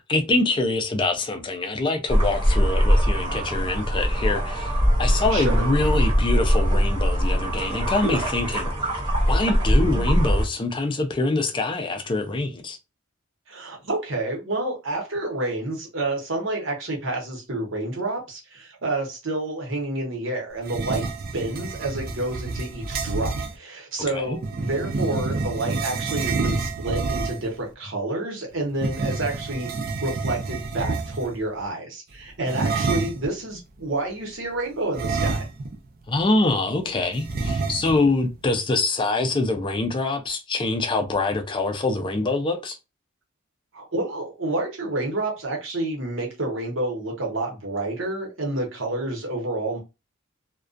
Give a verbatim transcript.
I've been curious about something. I'd like to walk through it with you and get your input here. I saw a Sure. really beautiful rainbow the other day, and it got me thinking, why do rainbows sometimes appear in the sky after it rains? Okay, well, after it rains, uh, sunlight actually passes through raindrops, uh, still hanging in the air, and the light bends as it goes into each drop. Okay. So, therefore, the light actually is then split into different colors and then is actually reflected back toward your eyes. And actually, this is why you see a rainbow in the sky. Ah, okay. So does the size of the raindrops change how bright or colorful the rainbow looks? Well, larger raindrops actually make the rainbow look a lot brighter and the colors overall